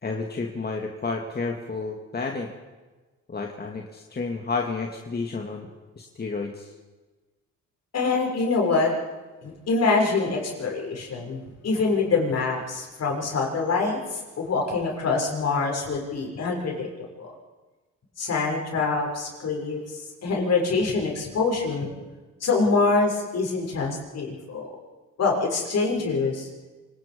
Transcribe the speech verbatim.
Heavy trip might require careful planning, like an extreme hiking expedition on steroids. And you know what? Imagine exploration. Even with the maps from satellites, walking across Mars would be unpredictable. Sand traps, cliffs, and radiation exposure. So Mars isn't just beautiful. Well, it's dangerous.